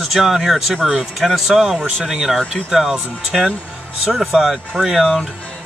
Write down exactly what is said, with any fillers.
This is John here at Subaru of Kennesaw. We're sitting in our two thousand ten certified pre-owned